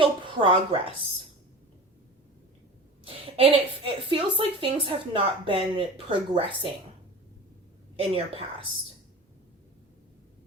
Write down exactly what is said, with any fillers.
progress. And it, it feels like things have not been progressing in your past.